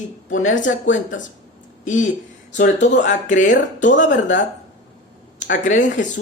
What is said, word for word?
ponerse a cuentas y sobre todo a creer toda verdad, a creer en Jesús.